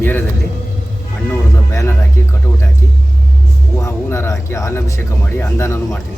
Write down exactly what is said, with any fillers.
ಏರಿಯಾದಲ್ಲಿ ಅಣ್ಣವ್ರದ್ದು ಬ್ಯಾನರ್ ಹಾಕಿ ಕಟೌಟ್ ಹಾಕಿ ಹೂ ಹೂನಾರ ಹಾಕಿ ಹಾಲಭಿಷೇಕ ಮಾಡಿ ಅನ್ನದಾನನೂ ಮಾಡ್ತೀವಿ.